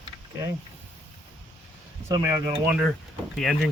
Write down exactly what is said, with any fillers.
Okay. Some of you are going to wonder, the engine